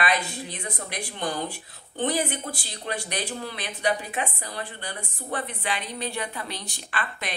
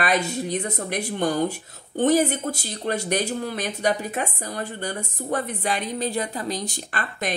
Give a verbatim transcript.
desliza sobre as mãos, unhas e cutículas desde o momento da aplicação, ajudando a suavizar imediatamente a pele.